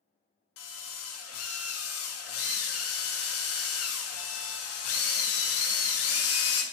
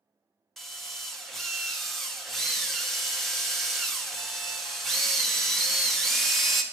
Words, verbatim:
(no speech)